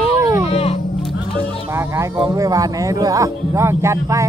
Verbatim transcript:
มาขายกองด้วยวานนี้ด้วยอ่ะลองจัดไป